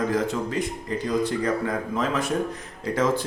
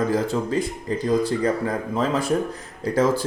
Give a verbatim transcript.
দুই হাজার চব্বিশ, এটি হচ্ছে কি আপনার নয় মাসের, এটা হচ্ছে